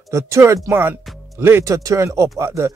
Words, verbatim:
The third man later turned up at the